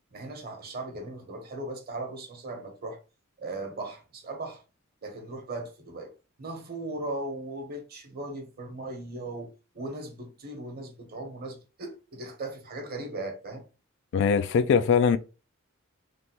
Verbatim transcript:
ما هنا شع- الشعب جميل وخدمات حلوه، بس تعالى بص مثلا لما تروح آه، بحر، بس آه، بحر، لكن نروح بقى في دبي، نافوره وبيتش باجي في الميه و... وناس بتطير وناس بتعوم وناس بت... بتختفي في حاجات غريبه يعني، فاهم؟ ما هي الفكرة فعلا.